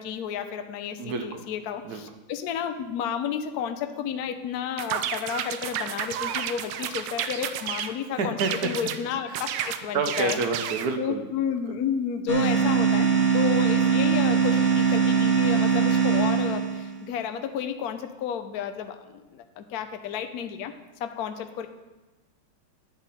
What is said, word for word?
जी हो या फिर अपना ये सीटी बिल्कुल, सीए का हो। बिल्कुल। इसमें ना मामूली से कॉन्सेप्ट को भी ना इतना तगड़ा कर कर बना देते हैं कि वो बच्चे सोचता है कि अरे मामूली सा कॉन्सेप्ट लेकिन वो इतना टफ टेस्ट बन टफ चुका है। कैसे बनते हैं, तो बिल्कुल। उम उम, तो ऐसा होता है। तो इस यही अ, कोशिश की करती थी कि मतलब उसको और गहरा मतलब कोई भी कॉन्सेप्ट को ब मतलब अ, क्या कहते हैं लाइट नहीं लिया। सब कॉन्सेप्ट को